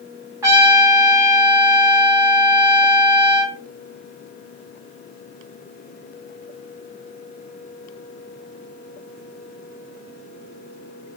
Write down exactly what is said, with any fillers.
(no speech)